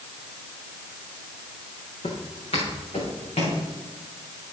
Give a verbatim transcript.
(no speech)